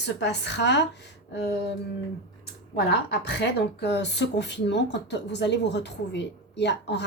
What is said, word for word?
se passera euh, voilà, après donc, euh, ce confinement, quand vous allez vous retrouver. Il y a en